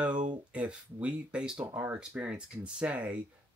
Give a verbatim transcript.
So if we, based on our experience, can say